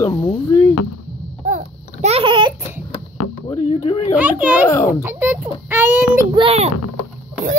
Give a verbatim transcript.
A movie? Oh, that hurt. What are you doing on I the ground? I am in the ground.